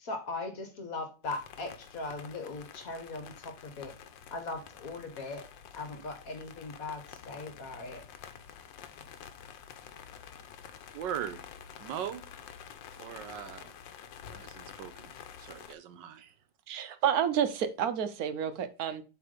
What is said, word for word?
So I just loved that extra little cherry on top of it. I loved all of it. I haven't got anything bad to say about it. Word. Mo? Or, uh, what is it spoken? Sorry guys, I'm high. Well, I'll just say, I'll just say real quick. Um,